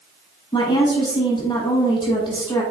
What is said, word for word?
My answer seemed not only to have distressed